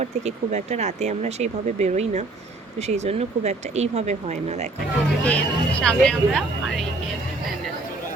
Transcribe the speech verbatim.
থেকে খুব একটা রাতে আমরা সেইভাবে বেরোই না, তো সেই জন্য খুব একটা এইভাবে হয় না। দেখা সামনে আমরা